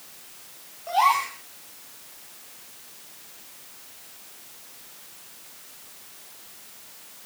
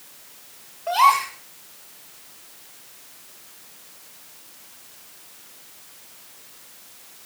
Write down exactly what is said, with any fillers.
(no speech)